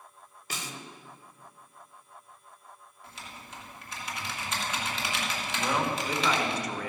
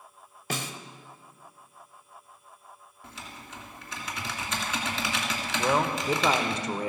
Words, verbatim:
Well, goodbye, Mister Red.